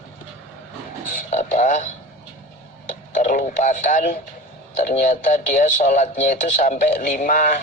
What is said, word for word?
apa terlupakan, ternyata dia sholatnya itu sampai lima